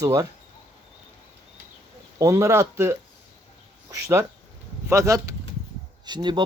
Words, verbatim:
var. Onlara attı kuşlar. Fakat şimdi baba